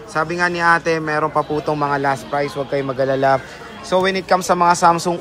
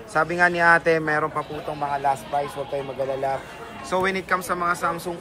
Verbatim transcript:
Sabi nga ni ate, meron pa po itong mga last price. Huwag kayong mag-alala. So when it comes sa mga Samsung